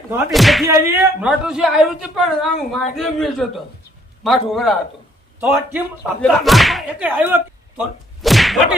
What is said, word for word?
notice નથી આવી notice આવ્યું છે પણ આમ માગે બેસો તો મારો છોકરા હતો તો કેમ એક આવ્યો તો નોટિસ